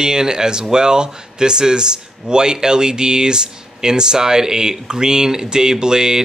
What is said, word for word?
in as well. This is white L E Ds inside a green day blade.